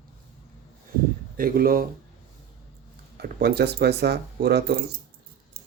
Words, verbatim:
এগুলো আট পঞ্চাশ পয়সা পুরাতন